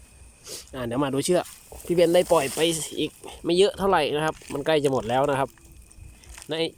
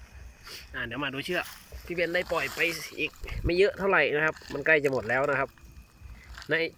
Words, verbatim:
อ่าเดี๋ยวมาดูเชือกพี่เบนได้ปล่อยไปอีกไม่เยอะเท่าไหร่นะครับมันใกล้จะหมดแล้วนะครับใน